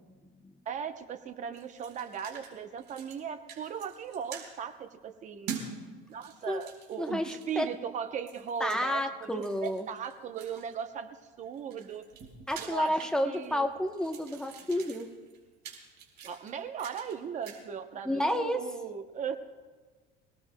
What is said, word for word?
É, tipo assim, pra mim o show da Gaga, por exemplo, a minha é puro rock and roll, saca? Tipo assim, nossa, o, o espírito rock and roll, espetáculo. Né? Um espetáculo e um negócio absurdo. Aquilo era show que... de palco mudo do Rock in Rio. Melhor ainda, pra mim. Não é isso?